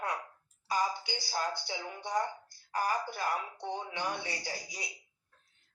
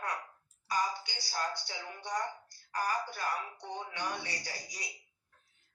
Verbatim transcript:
आपके साथ चलूंगा, आप राम को न ले जाइए।